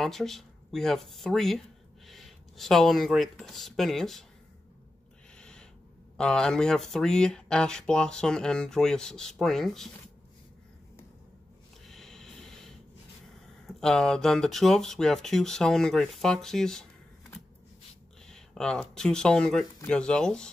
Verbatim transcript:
Sponsors. We have three Salomon Great Spinnies. Uh, and we have three Ash Blossom and Joyous Springs. Uh, then the two-ofs, we have two Salomon Great Foxies, uh, two Salomon Great Gazelles,